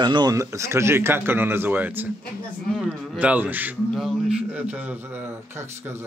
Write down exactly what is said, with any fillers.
А ну, скажи, как оно называется? Далныш. Далныш, это, как сказать?